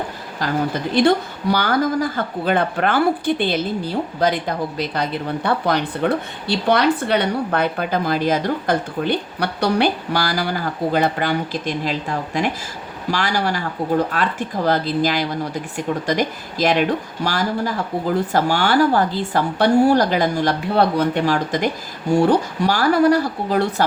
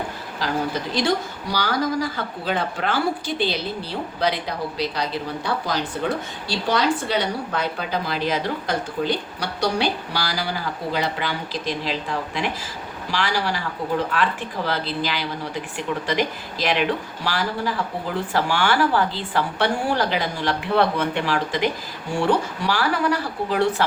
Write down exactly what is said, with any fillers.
ಕಾಣುವಂಥದ್ದು. ಇದು ಮಾನವನ ಹಕ್ಕುಗಳ ಪ್ರಾಮುಖ್ಯತೆಯಲ್ಲಿ ನೀವು ಬರಿತಾ ಹೋಗಬೇಕಾಗಿರುವಂತಹ ಪಾಯಿಂಟ್ಸ್ಗಳು. ಈ ಪಾಯಿಂಟ್ಸ್ಗಳನ್ನು ಬಾಯ್ಪಾಠ ಮಾಡಿ ಆದರೂ ಕಲ್ತ್ಕೊಳ್ಳಿ. ಮತ್ತೊಮ್ಮೆ ಮಾನವನ ಹಕ್ಕುಗಳ ಪ್ರಾಮುಖ್ಯತೆಯನ್ನು ಹೇಳ್ತಾ ಹೋಗ್ತಾನೆ. ಮಾನವನ ಹಕ್ಕುಗಳು ಆರ್ಥಿಕವಾಗಿ ನ್ಯಾಯವನ್ನು ಒದಗಿಸಿಕೊಡುತ್ತದೆ. ಎರಡು, ಮಾನವನ ಹಕ್ಕುಗಳು ಸಮಾನವಾಗಿ ಸಂಪನ್ಮೂಲಗಳನ್ನು ಲಭ್ಯವಾಗುವಂತೆ ಮಾಡುತ್ತದೆ. ಮೂರು, ಮಾನವನ ಹಕ್ಕುಗಳು